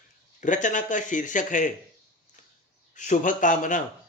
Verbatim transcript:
रचना का शीर्षक है शुभ कामना।